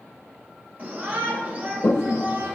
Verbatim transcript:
(no speech)